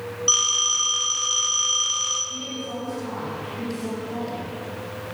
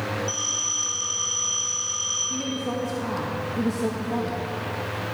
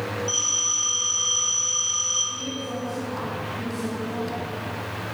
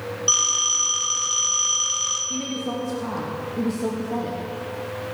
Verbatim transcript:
He was so strong. He was so clever.